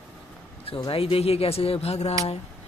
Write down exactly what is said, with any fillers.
तो गाइस देखिए कैसे भाग रहा है।